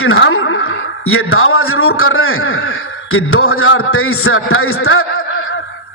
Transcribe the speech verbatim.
लेकिन हम ये दावा जरूर कर रहे हैं कि दो हज़ार तेईस से अट्ठाईस तक